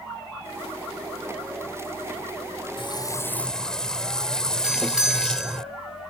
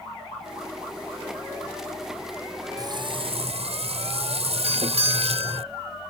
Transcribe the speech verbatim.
(no speech)